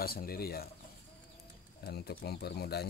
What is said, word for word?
sendiri ya. Dan untuk mempermudahnya